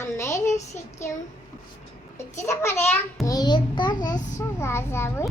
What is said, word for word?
അമ്മയെ രക്ഷിക്കും. ഉച്ചിത പറയാം. എഴുത്ത രാജാവ്